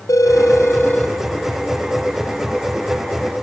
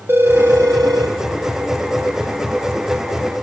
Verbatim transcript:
(no speech)